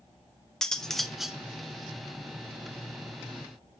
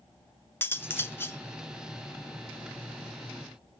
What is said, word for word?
(no speech)